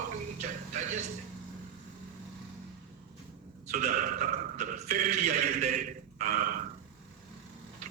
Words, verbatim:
how do you digest it? So the, the, the fifth year is the um,